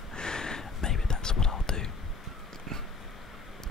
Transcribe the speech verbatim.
Maybe that's what I'll do.